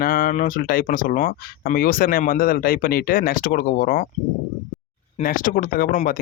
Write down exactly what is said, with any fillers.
என்னன்னு சொல்லி டைப் பண்ண சொல்லுவோம். நம்ம யூசர் நேம் வந்து அதில் டைப் பண்ணிவிட்டு நெக்ஸ்ட் கொடுக்க போகிறோம். நெக்ஸ்ட் கொடுத்ததுக்கப்புறம் பார்த்திங்கன்னா